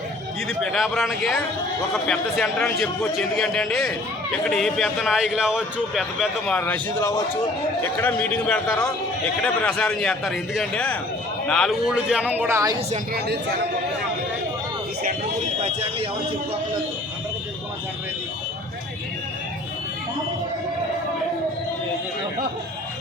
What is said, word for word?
ఇది పిఠాపురానికి ఒక పెద్ద సెంటర్ అని చెప్పుకోవచ్చు. ఎందుకంటే అండి ఇక్కడ ఏ పెద్ద నాయకులు అవ్వచ్చు, పెద్ద పెద్ద రసీదులు అవ్వచ్చు, ఇక్కడ మీటింగ్ పెడతారో ఇక్కడే ప్రసారం చేస్తారు. ఎందుకంటే నాలుగు ఊళ్ళు జనం కూడా ఆగి సెంటర్ అండి, చాలా గొప్ప సెంటర్. ఈ సెంటర్ గురించి ప్రత్యేకంగా ఎవరు చెప్పుకోవట్లేదు, అందరికీ చెప్పుకున్న సెంటర్ ఇది.